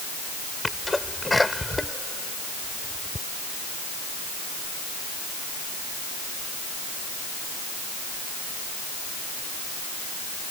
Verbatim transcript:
(no speech)